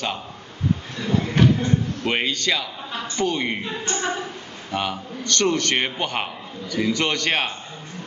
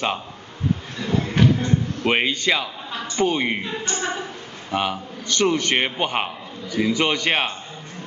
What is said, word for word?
少微笑不语啊，数学不好，请坐下。